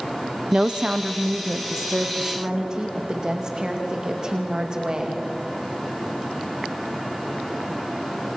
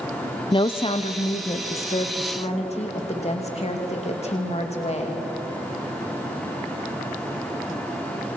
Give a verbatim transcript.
No sound of movement disturbed the serenity of the dense pear thicket ten yards away.